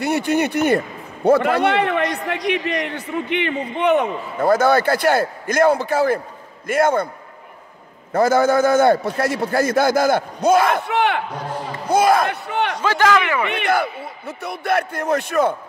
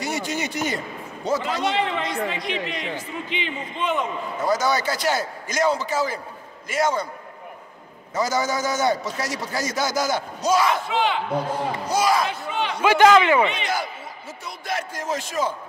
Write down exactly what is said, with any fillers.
Тяни, тяни, тяни. Вот, проваливай, и с ноги бей, или с руки ему в голову. Давай, давай, качай. И левым боковым. Левым. Давай, давай, давай, давай, давай. Подходи, подходи. Да, да, да. Вот! Хорошо! Вот! Хорошо! Выдавливай! Ну ты ударь ты его еще!